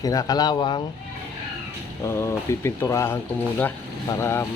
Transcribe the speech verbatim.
kinakalawang. Uh, pipinturahan ko muna para